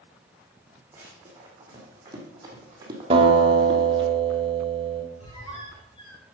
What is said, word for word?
(no speech)